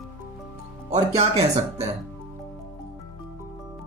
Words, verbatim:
और क्या कह सकते हैं?